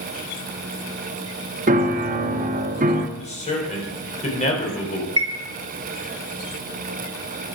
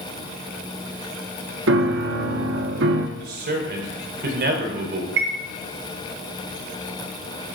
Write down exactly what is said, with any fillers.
The serpent could never move away.